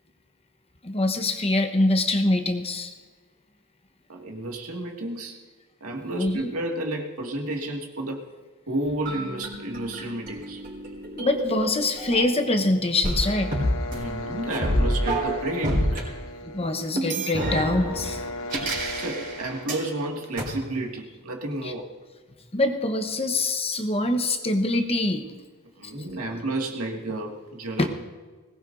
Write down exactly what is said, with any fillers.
Bosses fear investor meetings. Uh, investor meetings. Employees Mhm. prepare the like presentations for the whole invest, investor meetings. But bosses face the presentations, right? Mhm. The employees get the break. Bosses get breakdowns. So employees want flexibility, nothing more. But bosses want stability. Mhm. Employees like the journey.